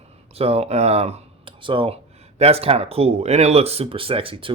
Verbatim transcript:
So, um, so that's kind of cool. And it looks super sexy too.